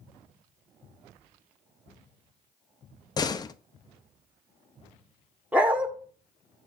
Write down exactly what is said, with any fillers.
(no speech)